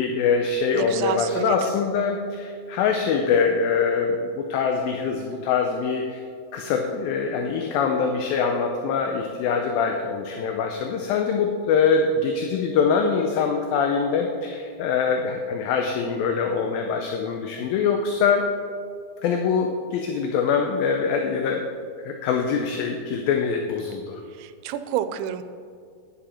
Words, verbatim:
eee, şey Ne olmaya güzel başladı. söyledin. Aslında her şeyde, eee, bu tarz bir hız, bu tarz bir kısa, eee, hani, ilk anda bir şey anlatma ihtiyacı belki oluşmaya başladı. Sence bu, eee, geçici bir dönem mi insanlık tarihinde, eee, hani, her şeyin böyle olmaya başladığını düşündüğü yoksa, hani, bu geçici bir dönem, eee, ya da kalıcı bir şekilde mi bozuldu? Çok korkuyorum.